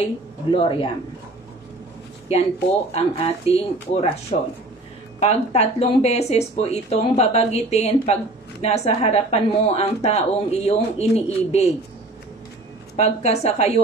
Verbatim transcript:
Gloriam. Yan po ang ating orasyon. Pag tatlong beses po itong babagitin pag nasa harapan mo ang taong iyong iniibig. Pagka sa kayo